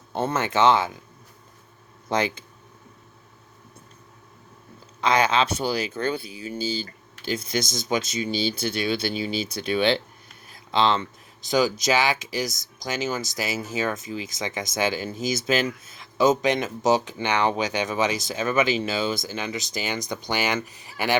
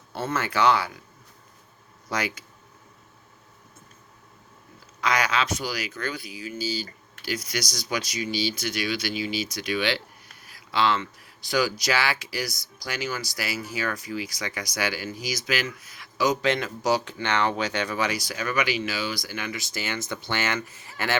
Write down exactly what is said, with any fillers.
oh my god. Like, I absolutely agree with you. You need, if this is what you need to do, then you need to do it. Um, so Jack is planning on staying here a few weeks, like I said, and he's been open book now with everybody, so everybody knows and understands the plan, and